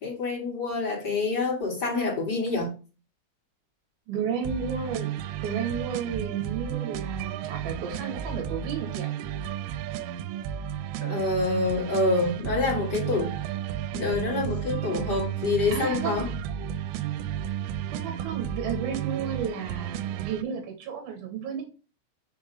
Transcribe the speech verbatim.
Cái Grand World là cái uh, của Sun hay là của Vin ấy nhỉ? Grand World, Grand World thì như là chả phải của Sun, nó không phải của Vin nhỉ? Ờ, ờ, nó là một cái tổ, ờ, nó là một cái tổ hợp gì đấy Sun có. Không không không, Grand World là hình như là cái chỗ mà giống Vin ấy.